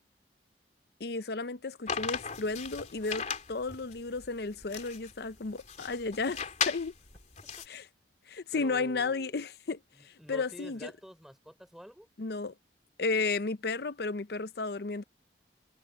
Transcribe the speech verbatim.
Y solamente escuché un estruendo y veo todos los libros en el suelo y yo estaba como, ay, ay, ay. Si no hay Pero, nadie. ¿no Pero sí, tienes yo gatos, mascotas o algo? no. Eh, mi perro, pero mi perro estaba durmiendo.